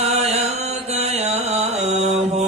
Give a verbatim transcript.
आया गया हो।